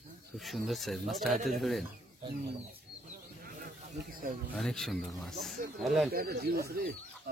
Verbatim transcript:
খুব সুন্দর সাইজ, মাছটা হাতে ধরেন, অনেক সুন্দর মাছ।